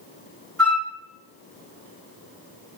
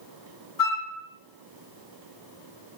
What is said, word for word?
(no speech)